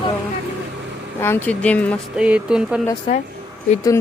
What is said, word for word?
आमची जिम मस्त, इथून पण रस्ता आहे, इथून